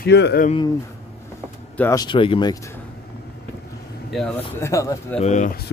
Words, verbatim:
Hier ähm, der Ashtray gemacht. Ja, was, was du da ja, ja.